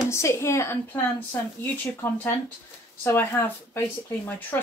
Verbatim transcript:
going to sit here and plan some YouTube content. So I have basically my trusty